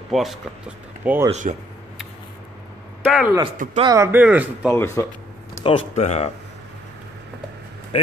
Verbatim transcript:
paskat tosta pois ja tällaista täällä Diriston tallissa tosta tehdään.